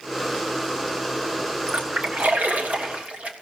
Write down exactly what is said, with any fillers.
(no speech)